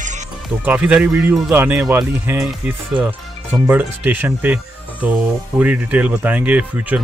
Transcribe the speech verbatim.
तो काफ़ी सारी वीडियोस आने वाली हैं इस सुंबड़ स्टेशन पे, तो पूरी डिटेल बताएंगे फ्यूचर